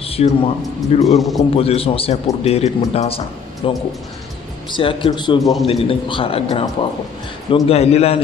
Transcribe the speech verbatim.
sûrement bureau heure bu composé son sein pour des rythmes dansants donc c'est quelque chose boo xam ne ni dañ ko xaar ak grand poids quoi donc gars yi li laa